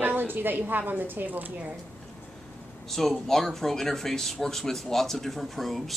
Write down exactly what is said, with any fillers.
technology that you have on the table here. So Logger Probe interface works with lots of different probes.